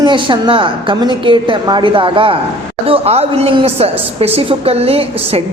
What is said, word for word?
ಅನ್ನ ಕಮ್ಯುನಿಕೇಟ್ ಮಾಡಿದಾಗ ಅದು ಆ ವಿಲ್ಲಿಂಗ್ನೆಸ್ ಸ್ಪೆಸಿಫಿಕಲ್ಲಿ ಸೆಡ್